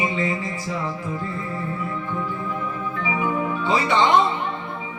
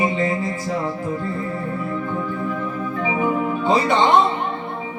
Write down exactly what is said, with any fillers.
চাতরে কই দাও